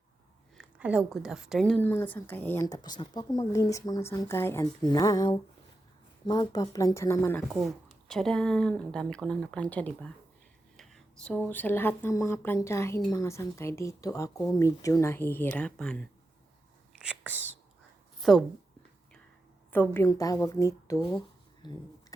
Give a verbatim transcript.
Hello, good afternoon mga sangkay. Ayan, tapos na po ako maglinis mga sangkay. And now, magpa-plancha naman ako. Tchadan! Ang dami ko nang na-plancha, diba? So, sa lahat ng mga planchahin mga sangkay, dito ako medyo nahihirapan. Chiks! Thob. Thob yung tawag nito.